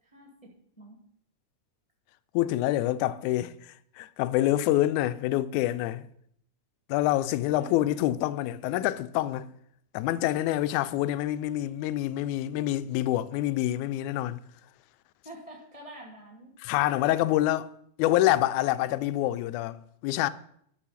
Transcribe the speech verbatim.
ห้าสิบมั้งพูดถึงแล้วเดี๋ยวก็กลับไปกลับไปรื้อฟื้นหน่อยไปดูเกณฑ์หน่อยแล้วเราสิ่งที่เราพูดวันนี้ถูกต้องปะเนี่ยแต่น่าจะถูกต้องนะแต่มั่นใจแน่ๆวิชาฟู้ดเนี่ยไม่มีไม่มีไม่มีไม่มีไม่มีบีบวกไม่มีบีไม่มีแน่นอนขนาดนั้นคานออกมาได้ก็บุญแล้วยกเว้นแลบอะแลบอาจจะบีบวกอยู่แต่วิชา